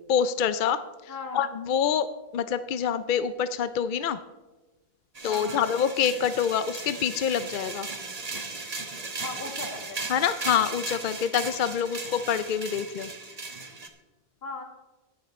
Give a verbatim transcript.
Poster सा। हाँ। और वो मतलब कि जहाँ पे ऊपर छत होगी ना, तो जहाँ पे वो केक कट होगा उसके पीछे लग जाएगा, हाँ ऊंचा करके, है ना? हाँ ऊंचा करके, ताकि सब लोग उसको पढ़ के भी देख लें। हाँ